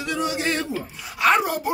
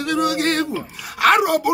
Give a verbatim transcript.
Arobo